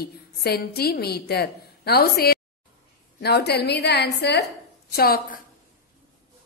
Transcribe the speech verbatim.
Centimeter. Now say, now tell me the answer. Chalk.